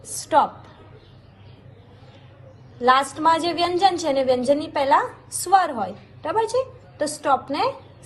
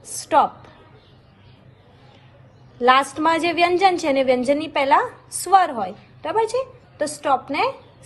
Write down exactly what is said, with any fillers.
Stop. લાસ્ટમાં જે વ્યંજન છે ને વ્યંજનની પહેલા સ્વર હોય, બરાબર છે, તો સ્ટોપને